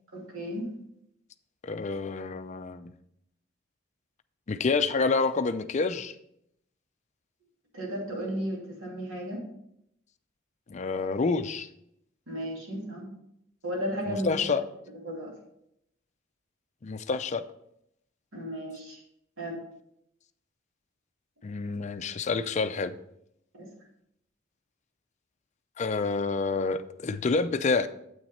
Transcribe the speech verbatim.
اوكي. آه، مكياج، حاجة لها علاقة بالمكياج. تقدر تقولي تسمي حاجة؟ آه، روج. ماشي صح. هو ده الحاجة مفتاح اللي الشقة. كنت باخدها اصلا. مفتاح الشقة. ماشي حلو. مش هسألك سؤال حلو. اسأل. آه، الدولاب بتاعي